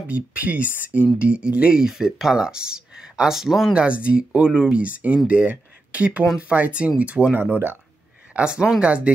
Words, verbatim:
be peace in the Ile-Ife palace as long as the Oloris in there keep on fighting with one another, as long as they